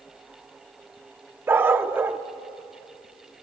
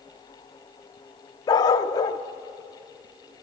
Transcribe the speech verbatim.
(no speech)